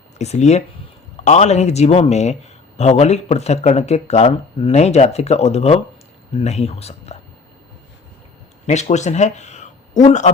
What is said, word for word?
इसलिए अलैंगिक जीवों में भौगोलिक पृथक्करण के कारण नई जाति का उद्भव नहीं हो सकता। नेक्स्ट क्वेश्चन है, उन